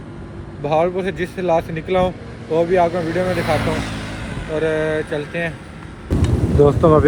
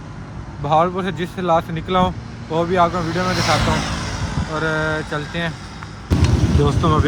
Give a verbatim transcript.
बहावलपुर से जिस लास्ट से निकला हूँ वो भी आपको वीडियो में दिखाता हूँ और चलते हैं दोस्तों। अभी